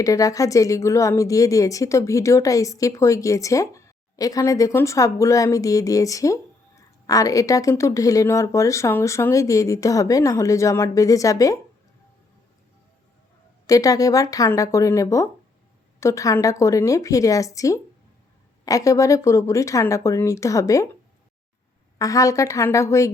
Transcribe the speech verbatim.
কেটে রাখা জেলিগুলো আমি দিয়ে দিয়েছি। তো ভিডিওটা স্কিপ হয়ে গিয়েছে। এখানে দেখুন সবগুলো আমি দিয়ে দিয়েছি। আর এটা কিন্তু ঢেলে নেওয়ার পরে সঙ্গে সঙ্গেই দিয়ে দিতে হবে, না হলে জমাট বেঁধে যাবে। তো এটাকে এবার ঠান্ডা করে নেব। তো ঠান্ডা করে নিয়ে ফিরে আসছি। একেবারে পুরোপুরি ঠান্ডা করে নিতে হবে। হালকা ঠান্ডা হয়ে